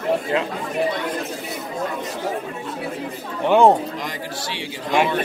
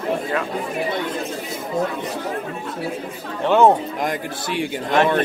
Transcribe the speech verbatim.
Yeah. Hello. Hi, good to see you again. How are you?